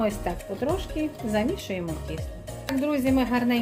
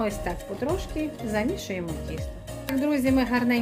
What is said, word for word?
Ось так потрошки замішуємо тісто. Так, друзі, ми гарненько